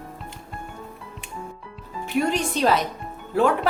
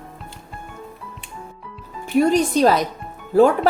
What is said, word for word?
puree સિવાય લોટ